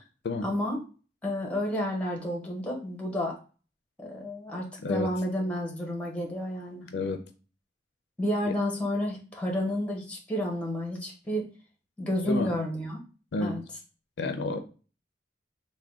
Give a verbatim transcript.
Değil mi? Ama, eee, öyle yerlerde olduğunda bu da, eee, artık devam Evet. edemez duruma geliyor yani. Evet. Bir E yerden sonra h paranın da hiçbir anlamı, hiçbir Değil gözüm mi? görmüyor. Evet. Evet. Yani o